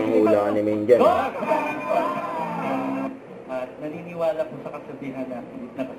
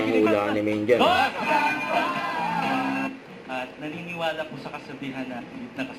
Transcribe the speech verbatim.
Hula ni Ming dyan. At naniniwala po sa kasabihan na